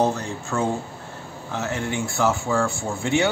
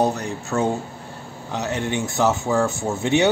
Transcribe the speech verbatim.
A pro uh, editing software for video.